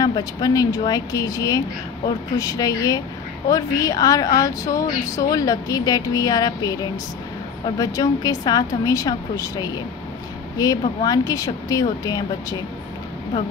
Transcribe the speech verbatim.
बचपन एंजॉय कीजिए और खुश रहिए। और we are also so lucky that we are a parents, और बच्चों के साथ हमेशा खुश रहिए। ये भगवान की शक्ति होते हैं बच्चे।